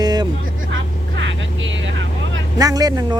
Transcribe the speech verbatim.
มขับขากางเกงเลยค่ะเพราะว่านั่งเล่นทางโน้น